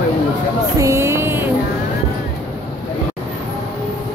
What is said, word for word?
Sí.